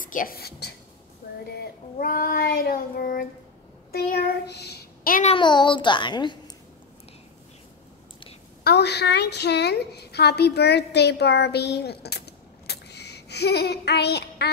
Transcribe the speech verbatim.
gift. Put it right over there, and I'm all done. Oh, hi, Ken. Happy birthday, Barbie. I